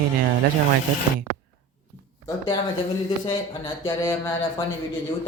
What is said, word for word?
ને લસણવાળી ચટણી. તો અત્યારે અમે જમી લીધું છે અને અત્યારે અમારે ફની વિડીયો જેવું